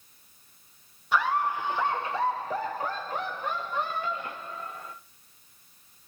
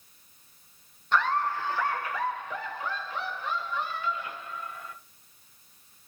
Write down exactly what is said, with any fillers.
(no speech)